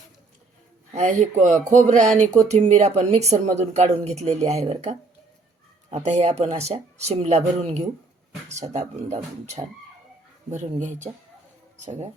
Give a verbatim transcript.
ही को खोबरं आणि कोथिंबीर आपण मिक्सरमधून काढून घेतलेली आहे बरं का. आता हे आपण अशा शिमला भरून घेऊ. अशा दाबून दाबून छान भरून घ्यायच्या सगळ्या.